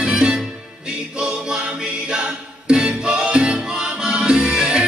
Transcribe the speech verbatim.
(no speech)